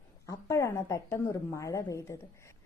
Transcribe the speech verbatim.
അപ്പോഴാണ് പെട്ടെന്നൊരു മഴ പെയ്തത്.